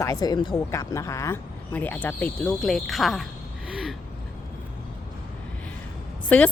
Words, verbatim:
สายเซลล์เอ็มโทรกลับนะคะบางทีอาจจะติดลูกเล็กค่ะซื้อ